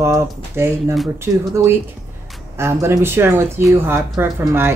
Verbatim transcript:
Day number two for the week. I'm going to be sharing with you how I prep for my